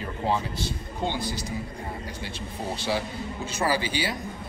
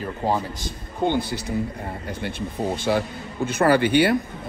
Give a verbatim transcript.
requirements coolant system uh, as mentioned before. So we'll just run over here.